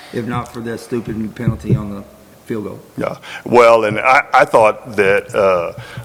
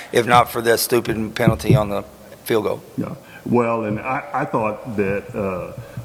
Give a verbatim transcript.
if not for that stupid penalty on the field goal. Yeah, well, and I, I thought that uh,